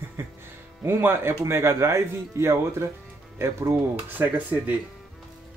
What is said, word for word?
Uma é pro Mega Drive e a outra é pro Sega C D.